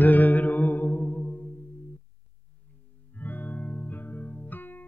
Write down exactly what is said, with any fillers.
대로